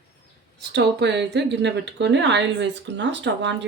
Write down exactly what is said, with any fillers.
Stove పై అయితే గిన్నె పెట్టుకొని ఆయిల్ వేసుకున్నా. Stove on